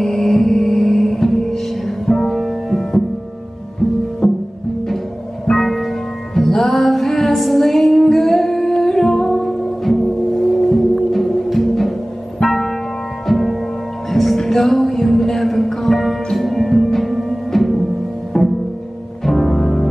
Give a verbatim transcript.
Love has lingered on as though you've never gone.